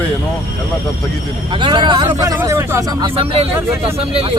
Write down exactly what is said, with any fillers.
ಏನು ಎಲ್ಲ ತೆಗಿದ್ದೀನಿ.